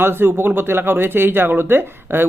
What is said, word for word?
বাংলাদেশের উপকূলবর্তী এলাকা রয়েছে এই জায়গাগুলোতে